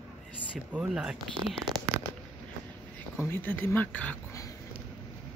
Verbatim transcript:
Cebola aqui. Comida de macaco.